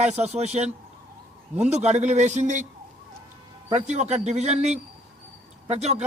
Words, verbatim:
Association ముందుకు అడుగులు వేసింది. ప్రతి ఒక్క డివిజన్ని ప్రతి ఒక్క